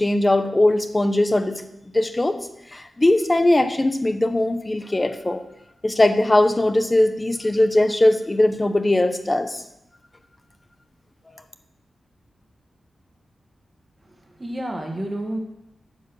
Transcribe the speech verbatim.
change out old sponges or dis- dishcloths. These tiny actions make the home feel cared for. It's like the house notices these little gestures even if nobody else does. Yeah, you know.